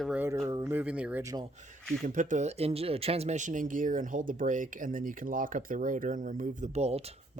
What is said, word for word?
rotor or removing the original, you can put the engine, uh, transmission in gear and hold the brake, and then you can lock up the rotor and remove the bolt.